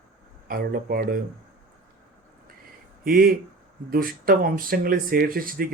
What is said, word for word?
അരുളപ്പാട്. ഈ ദുഷ്ടവംശങ്ങളിൽ ശേഷിച്ചിരിക്കുന്ന